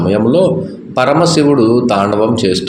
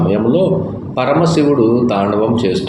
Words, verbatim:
సమయంలో పరమశివుడు తాండవం చేస్తూ